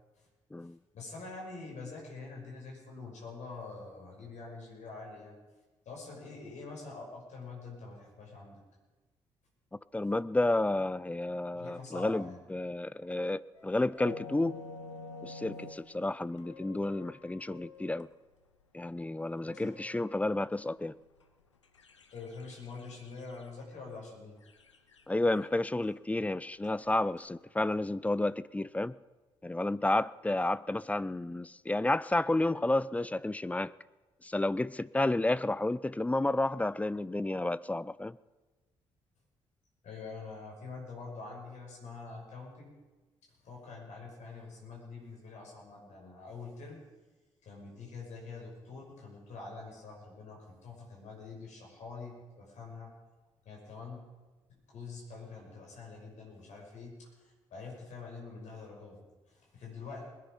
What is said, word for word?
مم. بس انا يعني بذاكر يعني الدنيا زي الفل، وان شاء الله هجيب يعني جي بي عالي يعني. انت اصلا ايه ايه إيه مثلا اكتر ماده انت ما بتحبهاش عندك؟ اكتر ماده هي شايفها في صعبه الغالب يعني. آه، في الغالب كالك اتنين والسيركتس. بصراحه المادتين دول اللي محتاجين شغل كتير قوي يعني، ولا ما ذاكرتش فيهم في الغالب هتسقط يعني. ما بتحبش المواد عشان هي مذاكره ولا عشان ايه؟ ايوه، هي محتاجه شغل كتير، هي مش عشان هي صعبه، بس انت فعلا لازم تقعد وقت كتير، فاهم يعني؟ ولا انت قعدت قعدت مثلا يعني قعدت ساعه كل يوم، خلاص ماشي هتمشي معاك. بس لو جيت سبتها للاخر وحاولت تلمها مره واحده هتلاقي ان الدنيا بقت صعبه، فاهم؟ ايوه انا في ماده برضو عندي كده اسمها اكاونتنج، اتوقع انت عارفها يعني. بس الماده دي بالنسبه لي اصعب ماده يعني. أنا اول ترم كان بيدي كده زي كده دكتور، كان دكتور عالمي الصراحه، ربنا كان تحفه. كان الماده دي بيشرحها لي كنت بفهمها. كانت كمان الكويز بتاعته كانت بتبقى سهله جدا ومش عارف ايه، فعرفت فاهم الم منها درجات. لكن دلوقتي